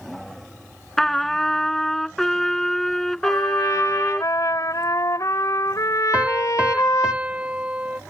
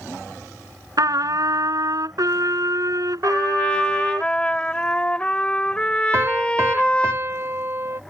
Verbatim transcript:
(no speech)